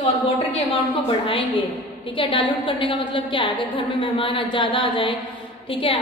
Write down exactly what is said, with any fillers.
और वाटर के अमाउंट को बढ़ाएंगे, ठीक है। डाइल्यूट करने का मतलब क्या है, अगर घर में मेहमान ज्यादा आ जाए, ठीक है,